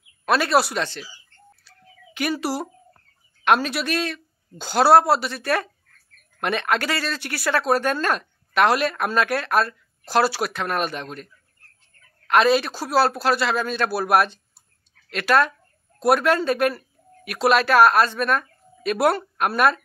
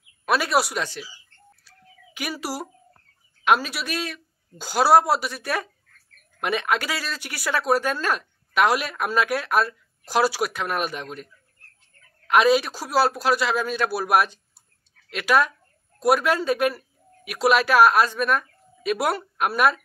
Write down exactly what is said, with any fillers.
অনেকে ওষুধ আছে, কিন্তু আপনি যদি ঘরোয়া পদ্ধতিতে মানে আগে থেকে যদি চিকিৎসাটা করে দেন না, তাহলে আপনাকে আর খরচ করতে হবে না আলাদা করে। আর এইটা খুবই অল্প খরচ হবে, আমি যেটা বলবো আজ, এটা করবেন দেখবেন ইকোলাইটা আসবে না এবং আপনার